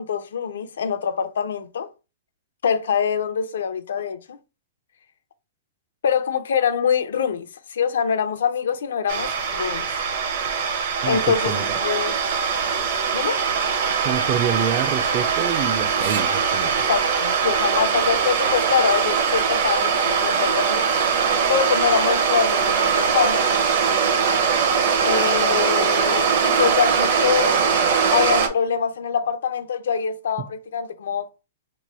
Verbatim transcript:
dos roomies en otro apartamento, cerca de donde estoy ahorita, de hecho. Pero como que eran muy roomies, ¿sí? O sea, no éramos amigos, sino éramos roomies. Como que Entonces, como, eh, ¿cómo? como cordialidad, respeto y hasta ahí, básicamente. Exacto. Sí, o sea, hasta que después, pues claro, ellos sí empezaron a conocer a mí, pero pues no éramos realmente cercanos. Eh, y pues ya después que había problemas en el apartamento, yo ahí estaba prácticamente como